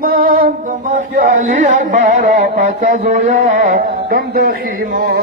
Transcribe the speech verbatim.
ما خیالی بارا پتا زویا کم دخیمو